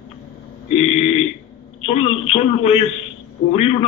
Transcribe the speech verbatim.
Eh, solo, solo es cubrir una